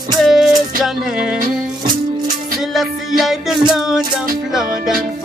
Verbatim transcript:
praise your name. Selassie, I the Lord of Lord and